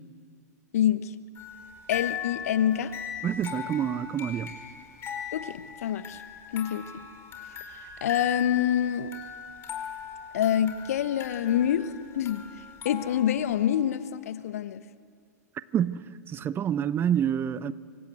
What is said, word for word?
Link. L I N K? Ouais, c'est ça, comme un, comme un lien. Ok, ça marche. Ok, ok. Euh, euh, quel mur est tombé en mille neuf cent quatre-vingt-neuf? Ce serait pas en Allemagne euh, à